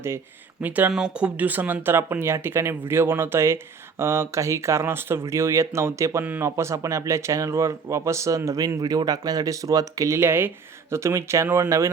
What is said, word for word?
मित्रांनो, खूप दिवसानंतर आपण या ठिकाणी व्हिडिओ बनवत आहे. काही कारणास्तव व्हिडिओ येत नव्हते, पण वापस आपण आपल्या चॅनलवर वापस नवीन व्हिडिओ टाकण्यासाठी सुरुवात केलेली आहे. जर तुम्ही चॅनलवर नवीन